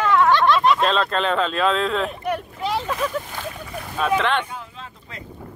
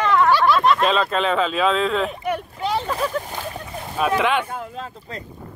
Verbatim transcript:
¿Qué es lo que le salió? Dice. El pelo. Atrás.